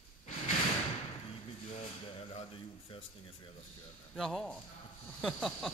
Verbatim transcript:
Vi begravde, eller hade jordfästning i fredags kväll. Jaha.